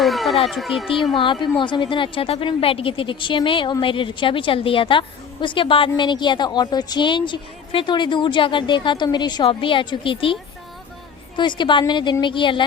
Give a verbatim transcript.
Road पर आ चुकी थी। वहाँ पे मौसम इतना अच्छा था, फिर मैं बैठ गई थी रिक्शे में और मेरी रिक्शा भी चल दिया था। उसके बाद मैंने किया था ऑटो चेंज, फिर थोड़ी दूर जाकर देखा तो मेरी शॉप भी आ चुकी थी। तो इसके बाद मैंने दिन में किया लंच।